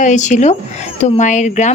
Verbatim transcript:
হয়েছিল। তো মায়ের গ্রাম